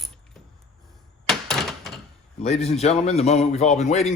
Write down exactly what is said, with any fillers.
Ladies and gentlemen, the moment we've all been waiting